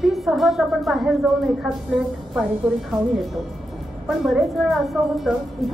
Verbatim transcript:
ती सहज आपण बाहेर जाऊन एखाद प्लेट पाणीपुरी खाऊन येतो, पण बरेच वेळा असं होतं